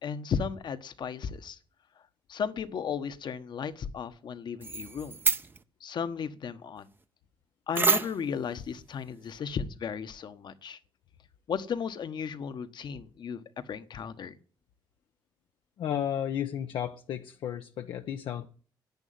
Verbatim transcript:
and some add spices. Some people always turn lights off when leaving a room. Some leave them on. I never realized these tiny decisions vary so much. What's the most unusual routine you've ever encountered? Uh, using chopsticks for spaghetti sound